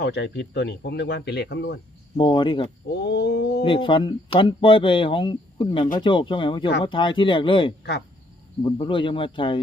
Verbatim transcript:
เข้าใจผิดตัวนี้ผมนึกว่าเป็นเลขคำนวณบ่นี่ครับโอ้เลขฟันฟันปล่อยไปของคุณแหม่มพระโชคช่องแหม่มพระโชคเขาทายที่แรกเลยครับบุญพระรวยจะมาทาย